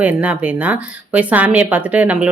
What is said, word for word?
என்ன அப்படின்னா போய் சாமியை பார்த்துட்டு நம்மளோட